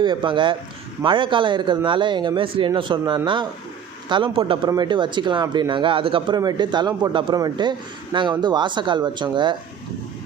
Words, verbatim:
வைப்பாங்க. மழை காலம் இருக்கிறதுனால எங்கள் மேஸ்திரி என்ன சொன்னான்னா தளம் போட்ட அப்புறமேட்டு வச்சுக்கலாம் அப்படின்னாங்க. அதுக்கப்புறமேட்டு தளம் போட்ட அப்புறமேட்டு நாங்கள் வந்து வாசக்கால் வச்சோங்க.